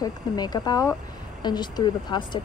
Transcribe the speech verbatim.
took the makeup out and just threw the plastic